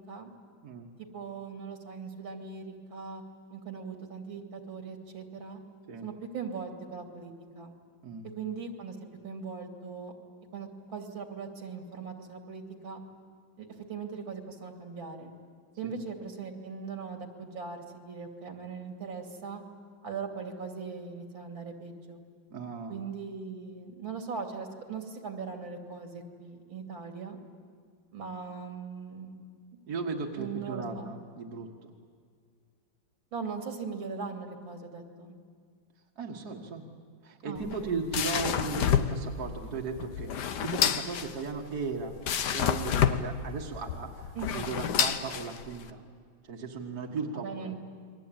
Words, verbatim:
Mm. Tipo, non lo so, in Sud America, in cui hanno avuto tanti dittatori, eccetera, sì. sono più coinvolti con la politica. Mm. E quindi quando sei più coinvolto e quando quasi tutta la popolazione è informata sulla politica, effettivamente le cose possono cambiare. Se sì. invece le persone tendono ad appoggiarsi e dire ok, a me non interessa, allora poi le cose iniziano ad andare peggio. Ah. Quindi non lo so, cioè, non so se cambieranno le cose qui in Italia, ma io vedo che è peggiorata di brutto. No, non so se miglioreranno le cose, ho detto. Eh, lo so, lo so. E ah. tipo ti do il passaporto, tu hai detto che il passaporto italiano era, adesso ha la, la quarta o la quinta, cioè nel senso non è più il top.